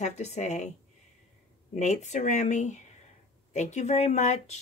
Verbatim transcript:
have to say, Nate Cerami, thank you very much.